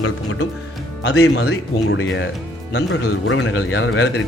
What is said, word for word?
பொங்கல் பொங்கட்டும். அதே மாதிரி உங்களுடைய நண்பர்கள், உறவினர்கள் யாராவது வேலை தேடி